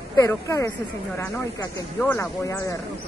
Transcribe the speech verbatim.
Pero quédese, señora Noica, que yo la voy a ver.